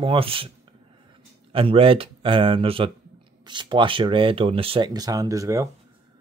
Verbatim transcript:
moths in red, and there's a splash of red on the second hand as well.